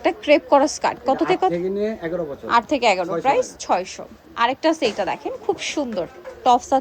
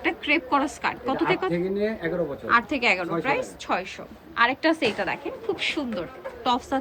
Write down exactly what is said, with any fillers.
এটা ক্রেপ করা স্কার্ট কত থেকে থেকে নিয়ে এগারো বছর আট থেকে এগারো প্রাইস ছয়শো। আরেকটা আছে এটা দেখেন খুব সুন্দর টপস